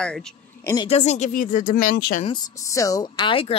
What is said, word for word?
large, and it doesn't give you the dimensions, so I grabbed